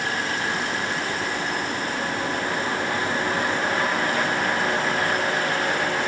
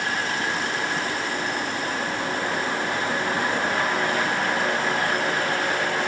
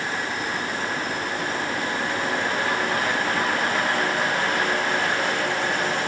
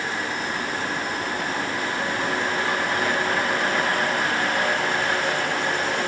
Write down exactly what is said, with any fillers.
(no speech)